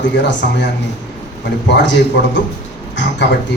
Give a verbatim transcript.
దగ్గర సమయాన్ని మరి పాడు చేయకూడదు కాబట్టి